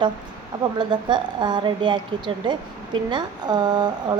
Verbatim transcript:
കേട്ടോ. അപ്പോൾ നമ്മളിതൊക്കെ റെഡി ആക്കിയിട്ടുണ്ട്. പിന്നെ